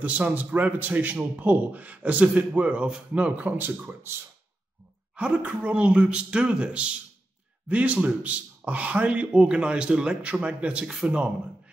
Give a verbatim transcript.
the sun's gravitational pull as if it were of no consequence. How do coronal loops do this? These loops are highly organized electromagnetic phenomena